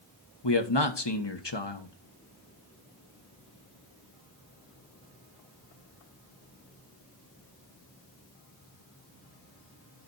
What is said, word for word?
We have not seen your child.